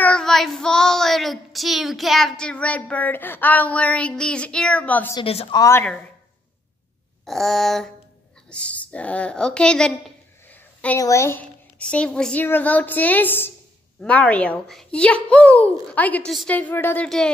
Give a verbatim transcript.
If I fall into Team Captain Redbird, I'm wearing these earmuffs in his honor. Uh, uh, okay then. Anyway, save with zero votes is Mario. Yahoo! I get to stay for another day.